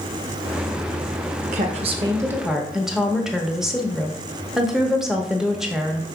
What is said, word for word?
Ketch was fain to depart, and Tom returned to the sitting room, and threw himself into a chair